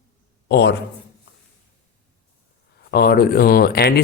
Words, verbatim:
or or uh, and